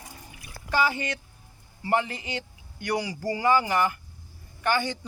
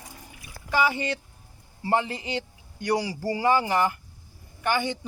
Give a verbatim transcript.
kahit maliit yung bunganga, kahit